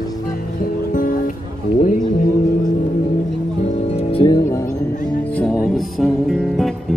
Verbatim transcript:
Waiting till I saw the sun.